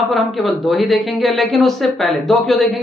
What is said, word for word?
यहाँ पर हम केवल दो ही देखेंगे, लेकिन उससे पहले दो क्यों देखेंगे